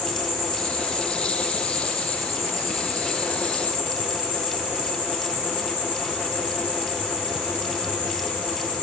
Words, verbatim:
(no speech)